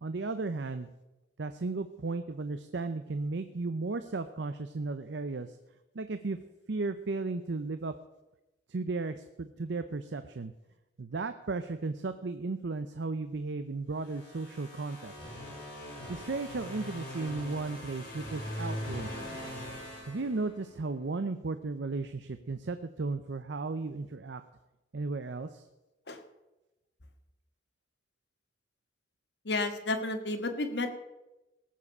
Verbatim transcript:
On the other hand, that single point of understanding can make you more self-conscious in other areas, like if you fear failing to live up to their exp- to their perception. That pressure can subtly influence how you behave in broader social contexts. It's strange how intimacy in one place ripples outward. Have you noticed how one important relationship can set the tone for how you interact anywhere else? Yes, definitely. But with met